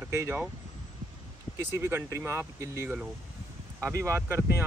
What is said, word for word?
कहीं जाओ, किसी भी कंट्री में आप इलीगल हो। अभी बात करते हैं